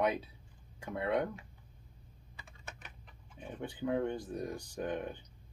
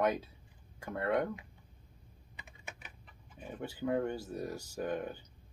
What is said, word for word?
white Camaro. And which Camaro is this? Uh,